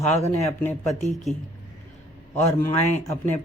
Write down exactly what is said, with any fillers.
सुहाग ने अपने पति की और माएँ अपने